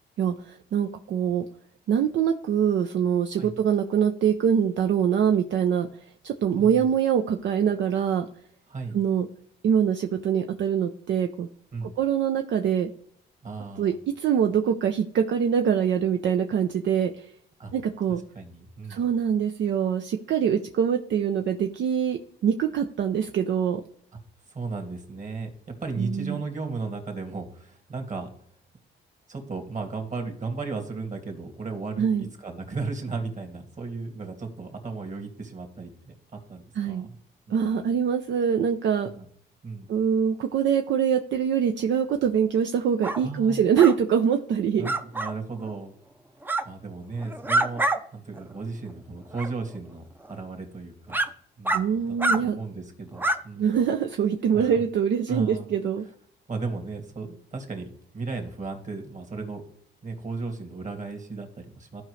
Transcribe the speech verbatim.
いや、なんかこう、なんとなくその仕はい。事がなくなっていくんだろうなみたいな、ちょっとモヤうん。モヤを抱えながら、あはい。の、今の仕事に当たるのって、こう、うん。心の中で、とあいつもどこか引っかかりながらやるみたいな感じで、あ、なんかあ、こう確かに。うん。そうなんですよ。しっかり打ち込むっていうのができにくかったんですけど、あ、そうなんですね。やっぱり日常うん、の業務の中でも、なんか、ちょっと、まあ、頑張る頑張りはするんだけど、これ終わる、いはい、つかなくなるしなみたいな、そういうのがちょっと頭をよぎってしまったりってあったんですか？はい。うん。ああ、あります。なんか、あ、うん。うーん、ここでこれやってるより違うこと勉強した方がいいかもしれあないとか思ったり。あ、ななるほど。あ、でもね、それも、なんていうか、ご自身のこの向上心の表れというか、ううーん、だとん、いや、思うんですけど、うん。そう言ってもらえると嬉しいんですけああ、ど。ま、でもね、そう、確かに未来の不安って、まあ、それのね、向上心の裏返しだったりもしま